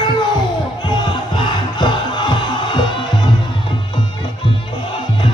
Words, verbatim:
(no speech)